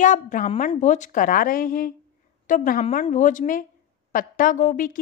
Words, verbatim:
क्या आप ब्राह्मण भोज करा रहे हैं तो ब्राह्मण भोज में पत्ता गोभी की